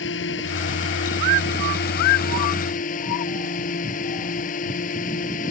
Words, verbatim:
(no speech)